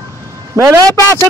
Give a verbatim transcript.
मेरे पैसे